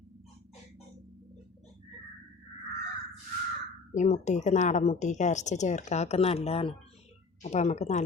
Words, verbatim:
ഈ മുട്ടയ്ക്ക് നാടൻ മുട്ടയ്ക്ക് അരച്ച് ചേർക്കാനൊക്കെ നല്ലതാണ്. അപ്പോൾ നമുക്ക് നല്ല